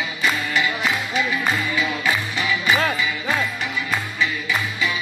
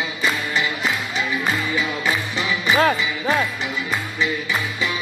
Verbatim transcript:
बस बस